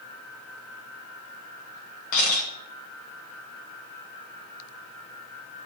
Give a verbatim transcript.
(no speech)